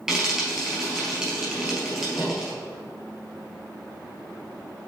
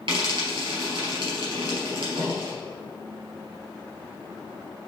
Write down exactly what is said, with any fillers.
(no speech)